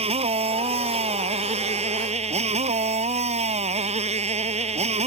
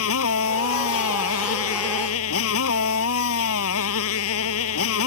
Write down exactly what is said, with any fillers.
(no speech)